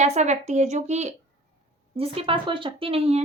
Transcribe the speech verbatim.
ऐसा व्यक्ति है जो कि जिसके पास कोई शक्ति नहीं है,